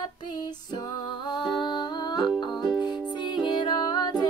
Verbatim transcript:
happy song. Sing it all day.